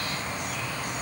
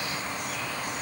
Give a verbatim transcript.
(no speech)